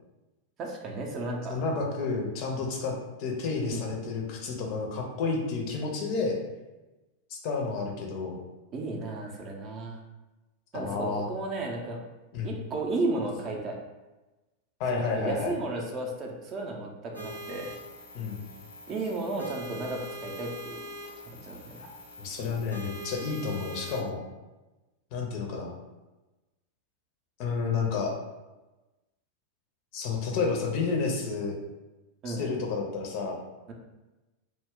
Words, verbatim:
確かにね、そのなんか、その長くちゃんと使って手入れされうん、てる靴とかがかっこいいっていう気持ちで使うのはあるけど、いいな、それな。多か分そう、僕な。もね、なんか、一うん。個いいものを買いたい。そのなんかはいはいはいはい。安いもので済ませたいとか、そういうのは全くなくて、うん。いいものをちゃんと長く使いたいっていう気持ちなんだよな。それはね、めっちゃいいと思う。しかも、なんていうのかな。うーん、なんか、その、例えばさ、ビジネスしてるうん。とかだったらさ、